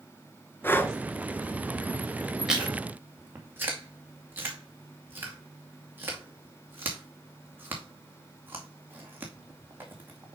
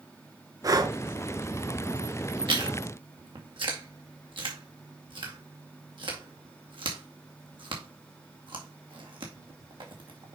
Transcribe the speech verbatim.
(no speech)